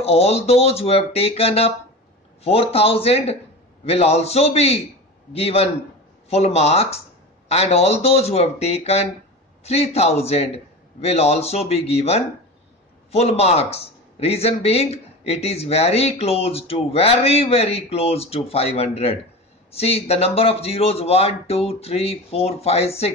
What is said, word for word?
all those who have taken up four thousand will also be given full marks, and all those who have taken three thousand will also be given full marks. Reason being, it is very close to, very very close to five hundred. See the number of zeros, one, two, three, four, five, six.